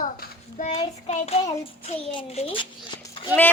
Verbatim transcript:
Birds కి అయితే help చేయండి.